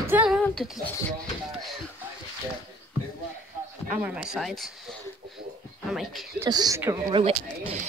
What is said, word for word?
I'm wearing my slides. I'm like, just screw it.